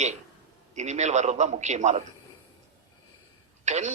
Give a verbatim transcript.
இனிமேல் வர்றதுதான் முக்கியமானது. தென்